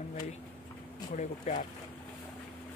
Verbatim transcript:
भाई घोड़े को प्यार।